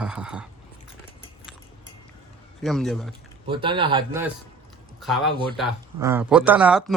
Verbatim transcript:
હા હા હા કેમ છે બાકી પોતાના હાથના ખાવા ગોટા હા પોતાના હાથનો